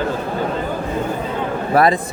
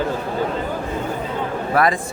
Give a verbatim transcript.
Waar is